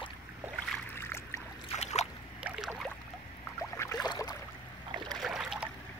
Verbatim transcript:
(no speech)